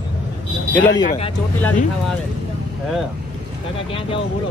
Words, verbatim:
કેટલા લીધા ચોટીલા થી ખાવા આવે હે કાકા ક્યાં જાવ બોલો